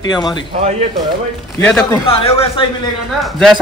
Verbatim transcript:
हमारी। हाँ ये तो है भाई, ये देखो वैसा ही मिलेगा ना जैसा